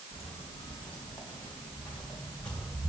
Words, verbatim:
(no speech)